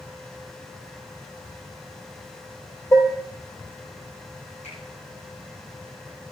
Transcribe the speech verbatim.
(no speech)